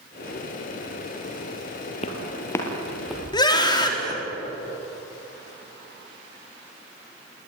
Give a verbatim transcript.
(no speech)